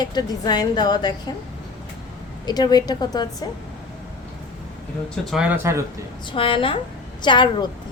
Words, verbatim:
একটা ডিজাইন দেওয়া দেখেন, এটার ওয়েটটা কত আছে? এটা হচ্ছে ছয় আনা চার রতি। ছয় আনা চার রতি।